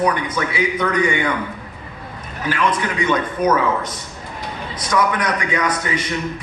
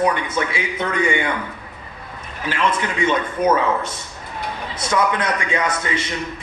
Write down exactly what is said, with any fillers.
morning. It's like eight thirty a m Now it's going to be like four hours. Stopping at the gas station,